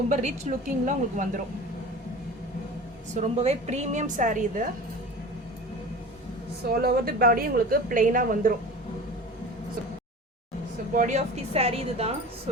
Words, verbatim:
ரொம்ப ரிச் லுக்கிங்ல உங்களுக்கு வந்துரும். ஸோ ரொம்பவே ப்ரீமியம் சாரீ இது. ஸோ ஆல் ஓவர் தி பாடி உங்களுக்கு பிளெயினா வந்துரும். So body of the sari இதுதான். ஸோ